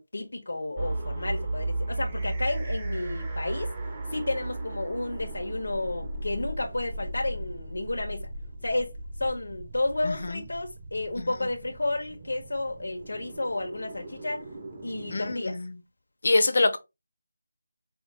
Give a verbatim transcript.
típico o formal, se podría decir. O sea, porque acá en, en mi país sí tenemos como un desayuno que nunca puede faltar en ninguna mesa. O sea, es, son dos huevos Ajá. fritos, eh, un Ajá. poco de frijol, queso, eh, chorizo o alguna salchicha y tortillas. Mm. Y eso te lo